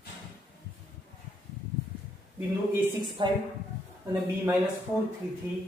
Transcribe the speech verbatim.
બિંદુ એ six five અને બી minus four three three